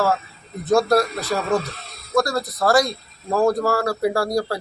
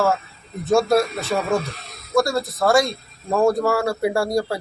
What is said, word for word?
ਯੁੱਧ ਨਸ਼ਾ ਵਿਰੁੱਧ ਉਹਦੇ ਵਿੱਚ ਸਾਰੇ ਹੀ ਨੌਜਵਾਨ ਪਿੰਡਾਂ ਦੀਆਂ